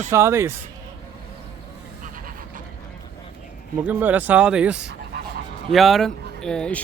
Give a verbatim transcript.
Sahadayız. Bugün böyle sahadayız. Yarın e, iş